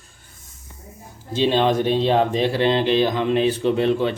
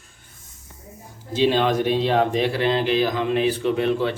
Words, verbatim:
जी नाज़रीन, ये आप देख रहे हैं कि हमने इसको बिल्कुल